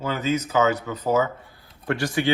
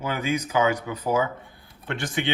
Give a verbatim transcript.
one of these cards before, but just to give